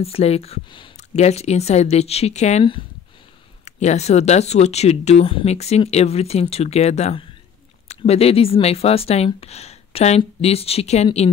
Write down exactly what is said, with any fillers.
It's like get inside the chicken. Yeah, so that's what you do, mixing everything together. But then this is my first time trying this chicken in